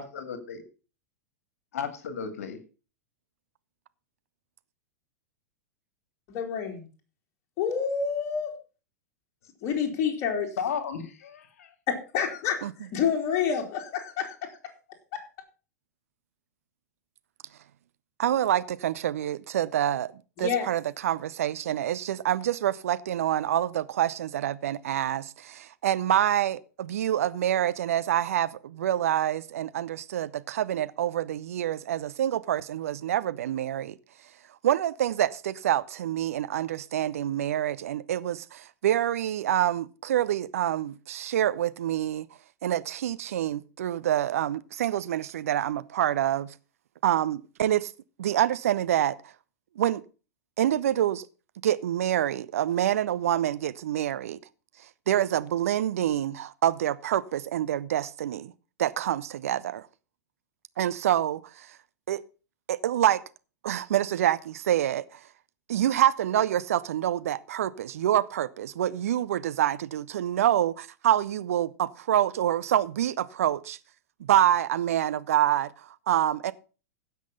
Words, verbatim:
Absolutely. Absolutely. The ring. Ooh, we need t-shirts. Song. Doing real. I would like to contribute to the this yes. part of the conversation. It's just I'm just reflecting on all of the questions that have been asked and my view of marriage, and as I have realized and understood the covenant over the years as a single person who has never been married. One of the things that sticks out to me in understanding marriage, and it was very um, clearly um, shared with me in a teaching through the um, singles ministry that I'm a part of, um, and it's the understanding that when individuals get married, a man and a woman gets married, there is a blending of their purpose and their destiny that comes together. And so, it, it, like Minister Jackie said, you have to know yourself to know that purpose, your purpose, what you were designed to do, to know how you will approach or so be approached by a man of God. Um, and